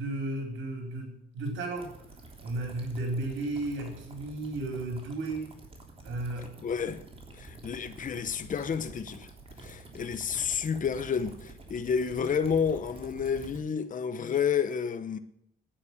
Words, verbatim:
de, de, de, de talent. On a vu Dembélé, Hakimi, euh, Doué. Euh... Ouais. Et puis elle est super jeune cette équipe. Elle est super jeune. Et il y a eu vraiment, à mon avis, un vrai... Euh...